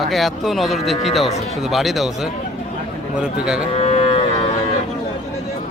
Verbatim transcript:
কাকা এত নজর দিয়ে কি দেওয়া আছে, শুধু বাড়ি দেওয়া আছে মুরব্বী কাকা।